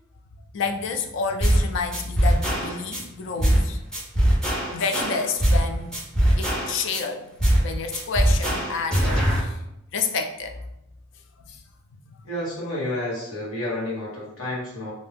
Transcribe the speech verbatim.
Like this always reminds me that belief grows very best when it's shared, when it's questioned and respected. Yeah, so no, you know, as uh, we are running out of time, so now